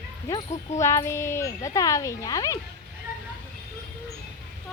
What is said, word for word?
જો કુકુ આવે, બધા આવે, અહીંયા આવે ને